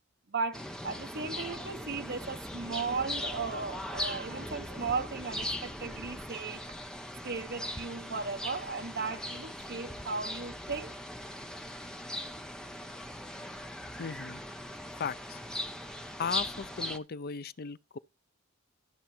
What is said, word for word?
But at the same time, if you see this a small, uh, even such small thing unexpectedly say stay with you forever, and that will shape how you think. Mhm. Facts. Half of the motivational co-